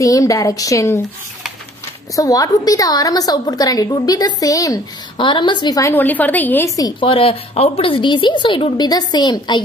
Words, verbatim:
same direction. So what would be the R M S output current? It would be the same. R M S we find only for the A C. For uh, output is D C, so it would be the same. I